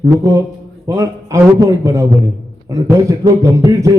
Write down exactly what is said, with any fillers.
લોકો પણ આવો પણ એક બનાવ બન્યો અને ડચ એટલો ગંભીર છે